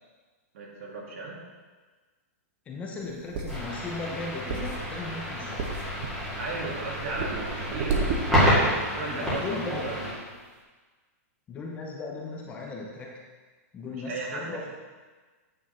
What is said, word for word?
Right, several option. الناس اللي بتركب مواسير بقى جايه بالكلام ده ممكن ايوه دول ناس بقى دول ناس معينه اللي بتركب دول ناس خبره